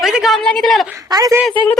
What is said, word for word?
ওই যে গামলা নিতে লাগলো। আরে সে সেগুলো